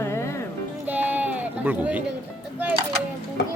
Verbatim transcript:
물고기?